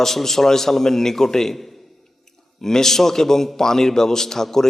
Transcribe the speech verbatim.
রাসূল সাল্লাল্লাহু আলাইহি সাল্লামের নিকটে মেসওয়াক এবং পানির ব্যবস্থা করে